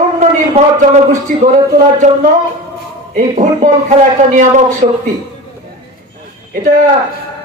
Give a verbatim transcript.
নির্ভর জনগোষ্ঠী গড়ে তোলার জন্য এই ফুটবল খেলা একটা নিয়ামক শক্তি। এটা